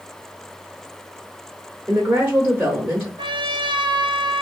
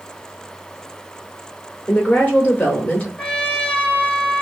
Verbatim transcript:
In the gradual development